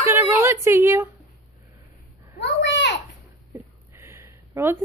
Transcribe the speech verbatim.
I'm gonna roll it to you. Roll it. Roll it.